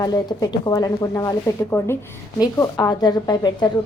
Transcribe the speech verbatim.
వాళ్ళు అయితే పెట్టుకోవాలనుకున్న వాళ్ళు పెట్టుకోండి. మీకు అర్ధ రూపాయి పెడతారు,